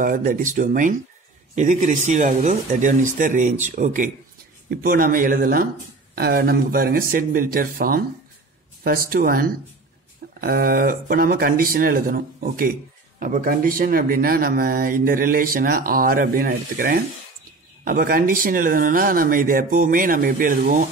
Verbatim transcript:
that is domain. இதுக்கு receive ஆகுதோ that one is the range. Okay. இப்போ நாம எழுதலாம். நமக்கு பாருங்க set builder form. First one இப்போ நாம condition எழுதணும். Okay. அப்ப condition அப்படினா நம்ம இந்த ரிலேஷனை R அப்படினு எடுத்துக்கிறேன். அப்ப condition எழுதணும்னா நம்ம இது எப்பவுமே நம்ம எப்படி எழுதுவோம்